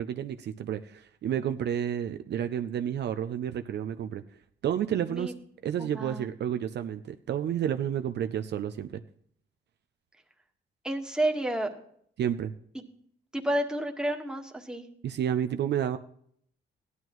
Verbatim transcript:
creo que ya ni existe por ahí. Y me compré, era que de mis ahorros, de mi recreo me compré. Todos mis teléfonos, Mi eso sí yo puedo decir papá. orgullosamente, todos mis teléfonos me compré yo solo siempre, ¿En serio? siempre. ¿Y tipo de tu recreo nomás, así? Y sí, a mí tipo me daba